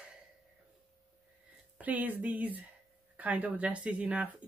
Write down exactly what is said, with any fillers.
praise these kind of dresses enough.